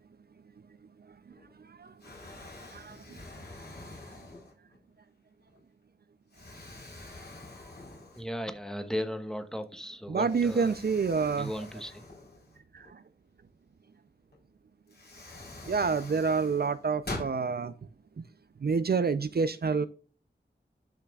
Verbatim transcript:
Yeah, yeah, there are a lot of. So But what you can uh, see, uh, you want to say? yeah, there are a lot of uh, major educational